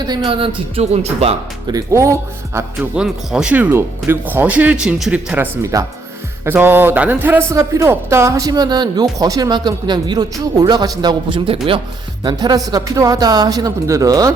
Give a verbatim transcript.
되면은 뒤쪽은 주방, 그리고 앞쪽은 거실로, 그리고 거실 진출입 테라스입니다. 그래서 나는 테라스가 필요 없다 하시면은 요 거실만큼 그냥 위로 쭉 올라가신다고 보시면 되고요. 난 테라스가 필요하다 하시는 분들은